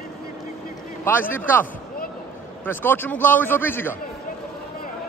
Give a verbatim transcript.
Пази Липкав. Прескочи му главо и заобиđи ga.